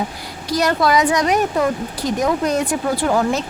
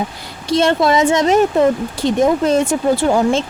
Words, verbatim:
কি আর করা যাবে, তো খিদেও পেয়েছে প্রচুর, অনেক